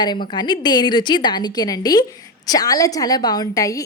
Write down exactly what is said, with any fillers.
ఏమో కానీ దేని రుచి దానికేనండి. చాలా చాలా బాగుంటాయి.